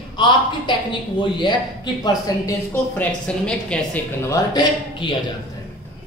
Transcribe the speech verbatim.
आपकी टेक्निक वो ही है कि परसेंटेज को फ्रैक्शन में कैसे कन्वर्ट किया जाता है।